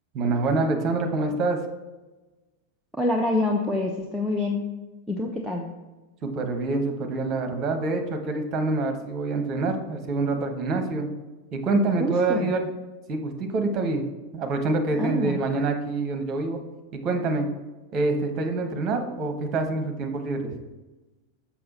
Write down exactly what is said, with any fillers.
Buenas, buenas, Alexandra, ¿cómo estás? Hola Brian, pues estoy muy bien. ¿Y tú qué tal? Súper bien, súper bien, la verdad. De hecho, aquí alistándome a ver si voy a entrenar, a ver si voy un rato al gimnasio. Y cuéntame, ¿tú has ido Justo, al... Sí, justico ahorita vi, aprovechando que es de, de anda. mañana aquí donde yo vivo. Y cuéntame, eh, ¿te estás yendo a entrenar o qué estás haciendo en tus tiempos libres?